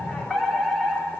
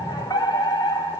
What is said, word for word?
(no speech)